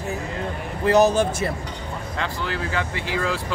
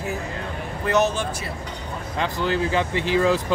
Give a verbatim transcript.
It, we all love Jim. Absolutely. We've got the heroes.